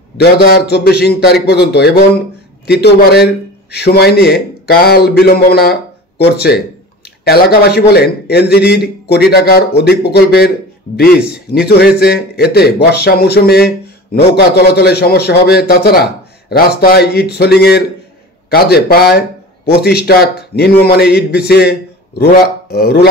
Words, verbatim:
দুই হাজার চব্বিশ ইং তারিখ পর্যন্ত এবং তৃতীয়বারের সময় নিয়ে কাল বিলম্বনা করছে। এলাকাবাসী বলেন এলজিডির কোটি টাকার অধিক প্রকল্পের ব্রিজ নিচু হয়েছে, এতে বর্ষা মৌসুমে নৌকা চলাচলের সমস্যা হবে। তাছাড়া রাস্তায় ইট সোলিংয়ের কাজে প্রায় পঁচিশ টাক নিম্নমানের ইট বিছিয়ে রোলা